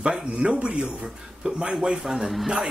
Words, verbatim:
Invite nobody over but my wife on the night.